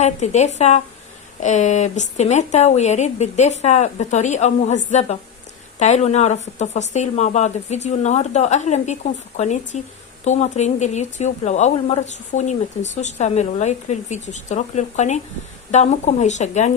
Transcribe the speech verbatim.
تدافع باستماتة، ويا ريت بتدافع بطريقة مهذبة. تعالوا نعرف التفاصيل مع بعض في فيديو النهاردة. اهلا بيكم في قناتي تومة ترند اليوتيوب. لو اول مرة تشوفوني ما تنسوش تعملوا لايك للفيديو، اشتراك للقناة، دعمكم هيشجعني